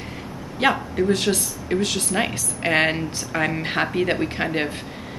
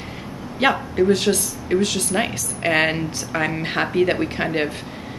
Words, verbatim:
yeah, it was just, it was just nice. And I'm happy that we kind of